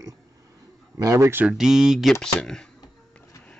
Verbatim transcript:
Mavericks are D. Gibson.